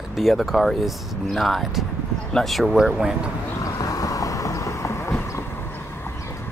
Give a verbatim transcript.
The other car is not. Not sure where it went.